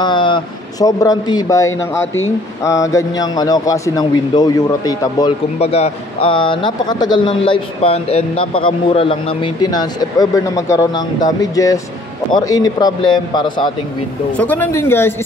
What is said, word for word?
Uh, sobrang tibay ng ating uh, ganyang ano klase ng window, yung rotatable. Kumbaga uh, napakatagal ng lifespan and napakamura lang ng maintenance if ever na magkaroon ng damages or any problem para sa ating window. So ganun din guys.